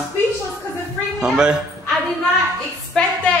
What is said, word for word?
Speechless because it freaked me out. I did not expect that.